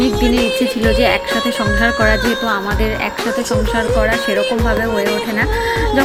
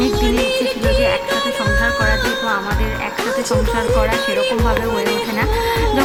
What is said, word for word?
দিনই ইচ্ছে ছিল যে একসাথে সংসার করা, যেহেতু আমাদের একসাথে সংসার করা সেরকমভাবে হয়ে ওঠে না।